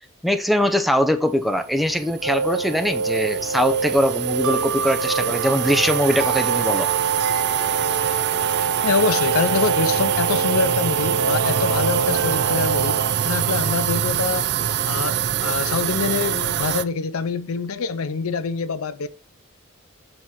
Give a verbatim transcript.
Maximum হচ্ছে সাউথের copy করা। এই জিনিসটা কি তুমি খেয়াল করেছো ইদানিং যে সাউথ থেকে ওরা মুভিগুলো কপি করার চেষ্টা করে, যেমন দৃশ্য মুভিটার কথাই তুমি বলো। হ্যাঁ অবশ্যই, কারণ দেখো দৃশ্যম এত সুন্দর একটা মুভি বা এত ভালো একটা স্টোরি থ্রিলার মুভি, মানে আসলে আমরা যেহেতু এটা সাউথ ইন্ডিয়ানের ভাষায় দেখেছি, তামিল ফিল্মটাকে আমরা হিন্দি ডাবিং এ বা